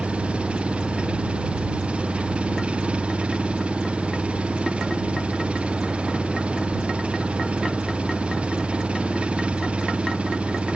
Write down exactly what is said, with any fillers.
(no speech)